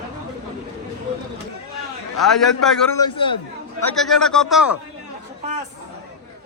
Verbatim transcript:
আজ ভাই গরু লইছেন? কত?